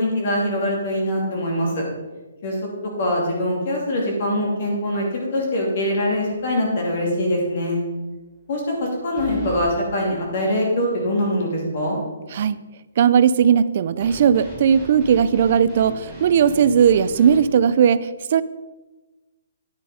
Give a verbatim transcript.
気が広がるといいなって思います。休息とか自分をケアする時間も健康の一部として受け入れられる社会になったら嬉しいですね。こうした価値観の変化が社会に与える影響ってどんなものですか？はい。頑張りすぎなくても大丈夫という空気が広がると、無理をせず休める人が増え、ストレ